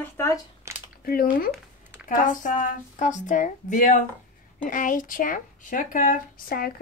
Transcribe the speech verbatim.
نحتاج بلوم، كاستر كاستر بيض، een eitje, suiker, suiker